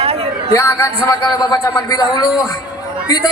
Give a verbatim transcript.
yang akan disematkan oleh Bapak Camat Bilahulu. Kita